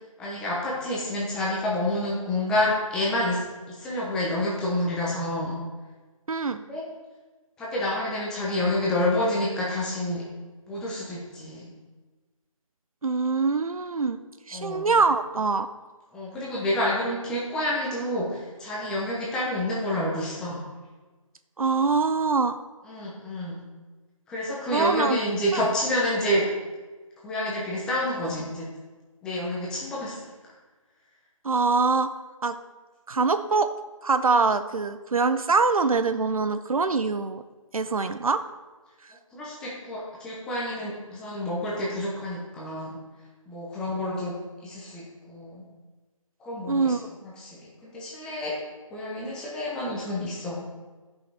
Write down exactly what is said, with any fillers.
만약에 아파트에 있으면 자기가 머무는 공간에만 있, 있으려고 해, 영역동물이라서. 음. 밖에 나가게 되면 자기 영역이 넓어지니까 다시 못 올 수도 있지. 음, 어, 신기하다. 어, 그리고 내가 알기로는 길고양이도 자기 영역이 따로 있는 걸로 알고 있어. 아, 응, 응. 그래서 그 그러면, 영역이 이제 겹치면 이제 고양이들끼리 싸우는 거지. 이제 내 영역에 침범했으니까. 아, 아, 간혹 거- 가다 그 고양이 싸우는 애들 보면은 그런 이유에서인가? 그럴 수도 있고, 길고양이는 우선 먹을 게 부족하니까 뭐 그런 걸도 있을 수 있고. 그건 응. 모르겠어, 확실히. 근데 실내 고양이는 실내에만 우선 있어.